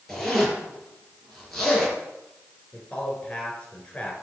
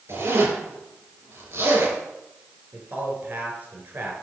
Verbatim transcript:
It followed paths and tracks